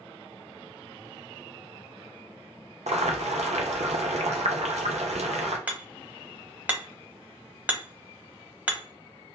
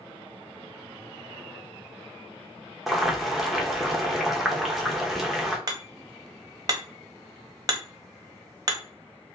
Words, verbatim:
(no speech)